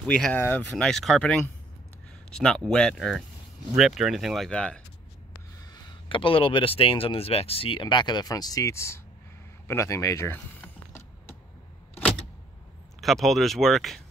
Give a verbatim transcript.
we have nice carpeting. It's not wet or ripped or anything like that. A couple little bit of stains on this back seat and back of the front seats, but nothing major. Cup holders work.